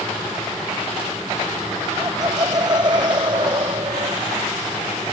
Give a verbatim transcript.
(no speech)